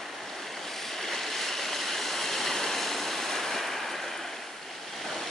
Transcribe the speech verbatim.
(no speech)